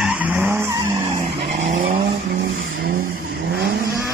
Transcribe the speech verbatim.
(no speech)